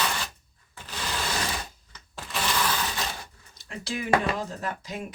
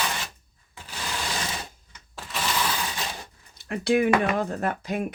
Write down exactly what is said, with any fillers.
I do know that that pink